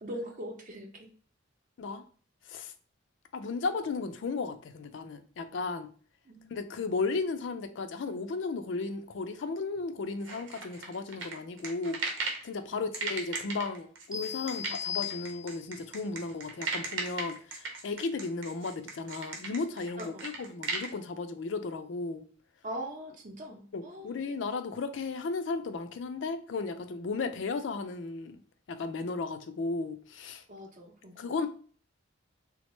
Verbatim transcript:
너 그거 어떻게 생각해? 나? 아, 문 잡아주는 건 좋은 것 같아. 근데 나는 약간 근데 그 멀리 있는 사람들까지 한 오 분 정도 걸린 거리, 삼 분 거리 있는 사람까지는 잡아주는 건 아니고 진짜 바로 뒤에 이제 금방 올 사람 자- 잡아주는 거는 진짜 좋은 문화인 것 같아. 약간 보면 애기들 있는 엄마들 있잖아. 유모차 이런 거 어. 끌고도 막 무조건 잡아주고 이러더라고. 아, 진짜? 어, 어, 우리나라도 그렇게 하는 사람도 많긴 한데 그건 약간 좀 몸에 배어서 하는 약간 매너라 가지고 맞아. 그런 것 같아. 그건